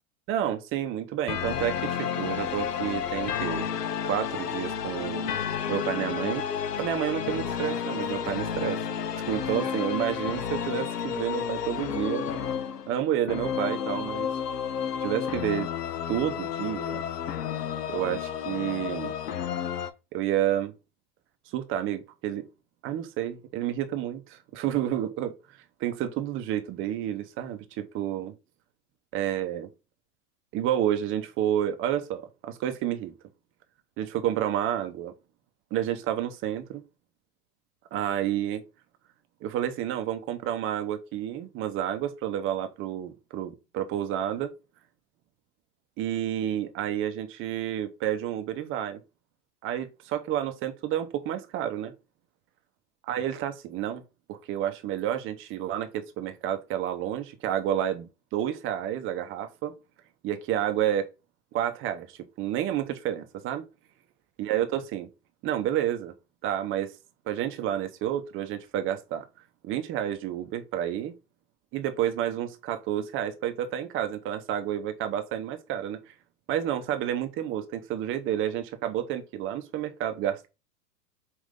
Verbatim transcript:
Não, sim, muito bem. Tanto é que, tipo, eu já tô aqui tem o quê? Quatro dias com meu pai e minha mãe. Com a minha mãe não tem muito estresse, não, mas meu pai não estressa. Então, assim, eu imagino se eu tivesse que ver meu pai todo dia. Eu amo ele, é meu pai e tal, mas se eu tivesse que ver ele todo dia, eu acho que eu ia surtar, amigo, porque ele. Ai, não sei, ele me irrita muito. Tem que ser tudo do jeito dele, sabe? Tipo. É, igual hoje, a gente foi. Olha só, as coisas que me irritam. A gente foi comprar uma água, quando a gente estava no centro. Aí eu falei assim: não, vamos comprar uma água aqui, umas águas pra eu levar lá pro, pro, pra pousada. E aí a gente pede um Uber e vai. Aí, só que lá no centro tudo é um pouco mais caro, né? Aí ele tá assim: não, porque eu acho melhor a gente ir lá naquele supermercado que é lá longe, que a água lá é dois reais a garrafa, e aqui a água é quatro reais. Tipo, nem é muita diferença, sabe? E aí eu tô assim, não, beleza, tá, mas pra gente ir lá nesse outro, a gente vai gastar vinte reais de Uber pra ir e depois mais uns quatorze reais pra ir até em casa. Então essa água aí vai acabar saindo mais cara, né? Mas não, sabe, ele é muito teimoso, tem que ser do jeito dele. Aí a gente acabou tendo que ir lá no supermercado gastar.